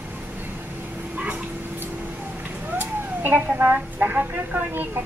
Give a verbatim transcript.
皆様、那覇空港に着